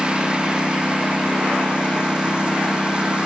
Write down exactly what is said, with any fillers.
(no speech)